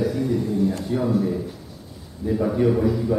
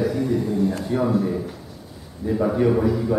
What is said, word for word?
Decir de determinación de, del partido político